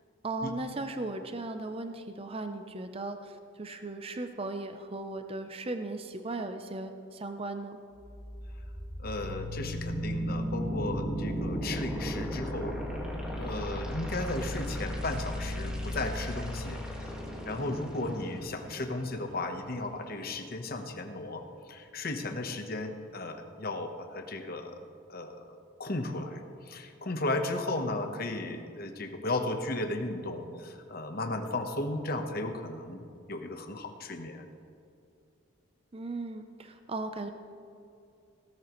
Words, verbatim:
哦，那像是我这样的问题的话，你觉得就是是否也和我的睡眠习惯有一些相关呢？呃，这是肯定的，包括这个吃零食之后，呃，应该在睡前半小时不再吃东西。然后如果你想吃东西的话，一定要把这个时间向前挪，睡前的时间，呃，要把它这个，呃，空出来。空出来之后呢，可以，呃，这个不要做剧烈的运动，呃，慢慢地放松，这样才有可能有一个很好的睡眠。嗯，哦，感